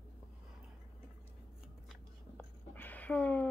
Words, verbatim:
Hmm.